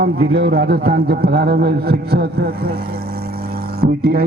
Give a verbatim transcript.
जिल्ह्यावर राजस्थानचे पधारलेले शिक्षक पीटीआय